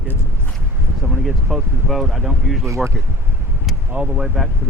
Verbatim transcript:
So when it gets close to the boat, I don't usually work it all the way back to the